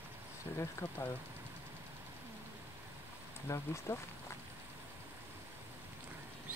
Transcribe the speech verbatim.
Se le ha escapado. ¿Lo has visto?